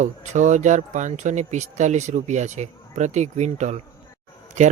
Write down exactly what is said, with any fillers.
છ હજાર પાંચસો ને પિસ્તાલીસ રૂપિયા છે પ્રતિ ક્વિન્ટલ।